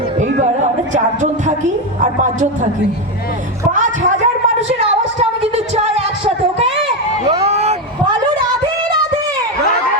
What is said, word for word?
এইবার আমরা চারজন থাকি আর পাঁচজন থাকি, পাঁচ হাজার মানুষের আওয়াজটা আমি কিন্তু চাই একসাথে। ওকে?